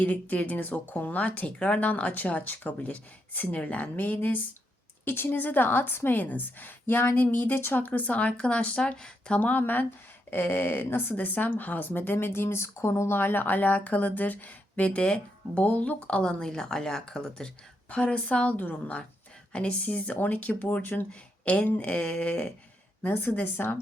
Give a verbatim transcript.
biriktirdiğiniz o konular tekrardan açığa çıkabilir. Sinirlenmeyiniz. İçinizi de atmayınız. Yani mide çakrası arkadaşlar tamamen e, nasıl desem hazmedemediğimiz konularla alakalıdır ve de bolluk alanıyla alakalıdır. Parasal durumlar. Hani siz on iki burcun en e, nasıl desem